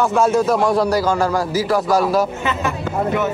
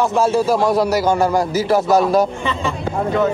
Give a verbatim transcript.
टस बाल्दियो त मौसम दाइको अन्डरमा दि टस बाल्नु त